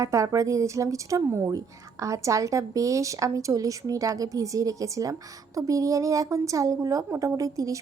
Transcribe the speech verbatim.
আর তারপরে দিয়ে দিয়েছিলাম কিছুটা মৌরি। আর চালটা বেশ আমি চল্লিশ মিনিট আগে ভিজিয়ে রেখেছিলাম। তো বিরিয়ানির এখন চালগুলো মোটামুটি তিরিশ